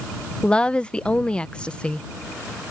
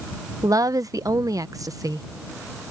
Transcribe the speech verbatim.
Love is the only ecstasy.